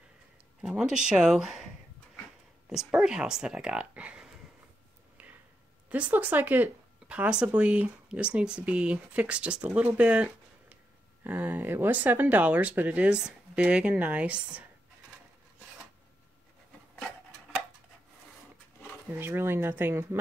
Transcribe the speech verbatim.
And I want to show this birdhouse that I got. This looks like it possibly just needs to be fixed just a little bit. Uh, it was seven dollars, but it is big and nice. There's really nothing